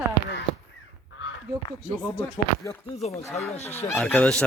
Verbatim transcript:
Yok yok. Yok abla çok yaktığı zaman hayvan şişer. Arkadaşlar